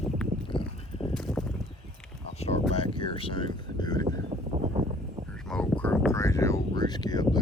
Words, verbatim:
Uh, I'll start back here soon and do it. There's my old crazy old brewski up there.